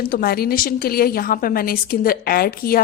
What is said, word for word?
तो मैरिनेशन के लिए यहाँ पे मैंने इसके अंदर ऐड किया